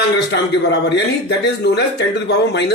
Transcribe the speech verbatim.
angstrom के बराबर, यानी that is known as ten to the power minus